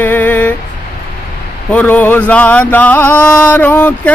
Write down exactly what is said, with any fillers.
रोज़ादारों के